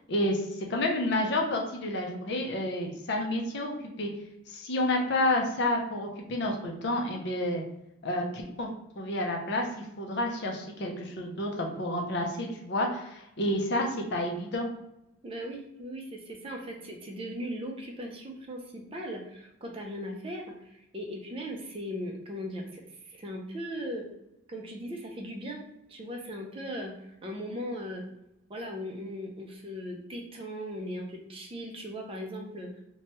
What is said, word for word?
Et c'est quand même une majeure partie de la journée, euh, ça nous maintient occupés. Si on n'a pas ça pour occuper notre temps, eh bien, euh, quitte qu'on trouver à la place, il faudra chercher quelque chose d'autre pour remplacer, tu vois. Et ça, c'est pas évident. Bah oui, oui, oui, c'est c'est ça en fait, c'est c'est devenu l'occupation principale quand t'as rien à faire. Et, et puis même, c'est, hum, comment dire, c'est c'est un peu, comme tu disais, ça fait du bien, tu vois, c'est un peu euh, un moment, euh, voilà, où on, on- on se détend, on est un peu chill, tu vois, par exemple,